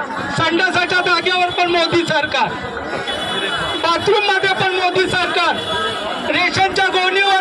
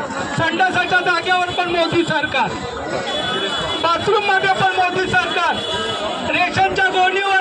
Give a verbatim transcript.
संडासाच्या जागेवर पण मोदी सरकार, बाथरूम मध्ये पण मोदी सरकार, रेशनच्या गोणीवर